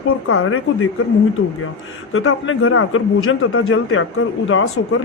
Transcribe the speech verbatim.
और कार्य को देखकर मोहित हो गया तथा अपने घर आकर भोजन तथा जल त्याग कर उदास होकर